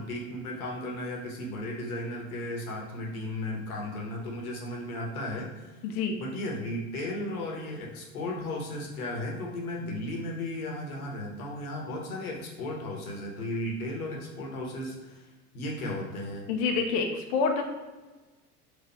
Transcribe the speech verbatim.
Team पे काम करना या किसी बड़े डिजाइनर के साथ में टीम में काम करना तो मुझे समझ में आता है। जी। बट ये रिटेल और ये एक्सपोर्ट हाउसेस क्या है? क्योंकि मैं दिल्ली में भी यहाँ जहाँ रहता हूँ यहाँ बहुत सारे एक्सपोर्ट हाउसेस है, तो ये रिटेल और एक्सपोर्ट हाउसेस ये क्या होते हैं? जी, देखिए एक्सपोर्ट